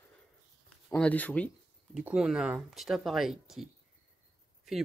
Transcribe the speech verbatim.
on a des souris. Du coup, on a un petit appareil qui